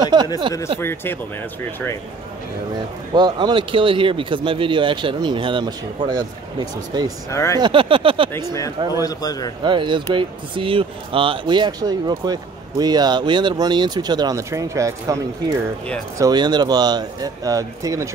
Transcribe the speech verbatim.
Like, then it's, then it's for your table, man. It's for your tray. Yeah, man. Well, I'm going to kill it here because my video, actually, I don't even have that much to record. I got to make some space. All right. Thanks, man. Right, Always man. a pleasure. All right. It was great to see you. Uh, we actually, real quick, we uh, we ended up running into each other on the train tracks coming here. Yeah. So we ended up uh, uh, taking the train